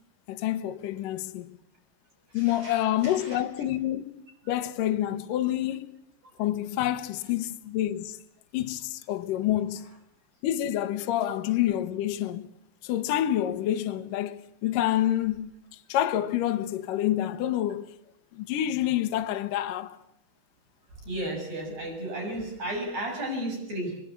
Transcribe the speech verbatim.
a time for pregnancy. You mo- uh, most likely get pregnant only from the five to six days each of your month. These days are before and during your ovulation. So time your ovulation. Like you can track your period with a calendar. I don't know. Do you usually use that calendar app? Yes, yes, I do. I use I, I actually use three.